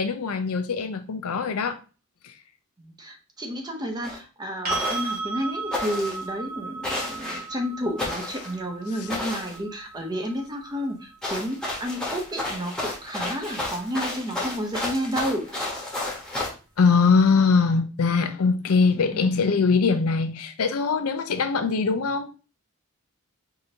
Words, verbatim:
nước ngoài nhiều chị em là không có rồi đó. Chị nghĩ trong thời gian à, em học tiếng Anh ấy, thì đấy tranh thủ nói chuyện nhiều với người nước ngoài đi. Bởi vì em biết sao không, tiếng Anh Úc ấy, nó cũng khá là khó nghe chứ nó không có dễ nghe đâu. À, dạ ok, vậy em sẽ lưu ý điểm này. Vậy thôi, nếu mà chị đang bận gì đúng không?